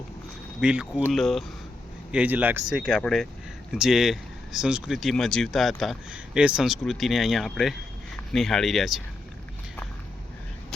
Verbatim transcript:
બિલકુલ એ જ લાગશે કે આપણે જે સંસ્કૃતિમાં જીવતા હતા એ સંસ્કૃતિને અહીંયા આપણે નિહાળી રહ્યા છે.